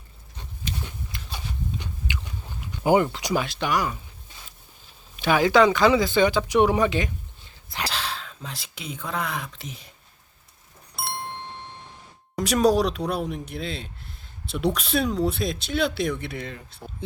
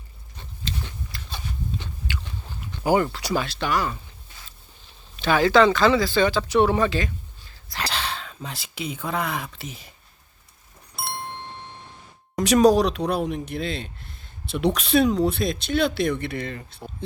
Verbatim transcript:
어, 이거 부추 맛있다. 자, 일단 간은 됐어요. 짭조름하게. 살짝 맛있게 익어라 부디. 점심 먹으러 돌아오는 길에 저 녹슨 못에 찔렸대 여기를. 그래서